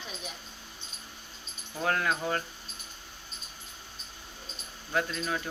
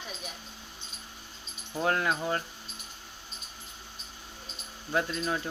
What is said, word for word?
hall ને hall બત્રીસ નો